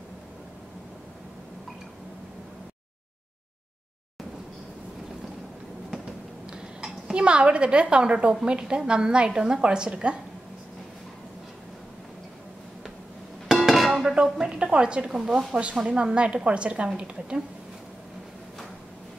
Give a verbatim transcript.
ഈ മാവ് എടുത്തിട്ട് കൗണ്ടർ ടോപ്പ് ഇട്ടിട്ട് നന്നായിട്ടൊന്ന് കുഴച്ചെടുക്കുക. കൗണ്ടർ ടോപ്പ് ഇട്ടിട്ട് കുഴച്ചെടുക്കുമ്പോൾ കുറച്ചും കൂടി നന്നായിട്ട് കുഴച്ചെടുക്കാൻ വേണ്ടിയിട്ട് പറ്റും.